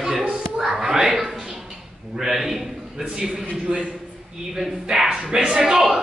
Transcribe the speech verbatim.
this. All right? Ready? Let's see if we can do it even faster. Ready, set, go!